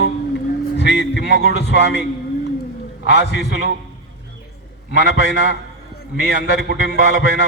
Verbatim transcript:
శ్రీ తిమ్మగుడు స్వామి ఆశీస్సులు మనపైన, మీ అందరి కుటుంబాలపైన